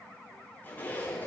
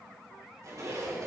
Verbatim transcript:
(no speech)